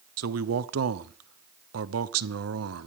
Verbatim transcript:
So we walked on, our box in our arms.